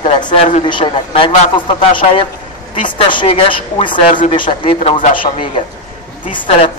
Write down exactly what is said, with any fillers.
szerződéseinek megváltoztatásáért tisztességes új szerződések létrehozása véget. Tisztelet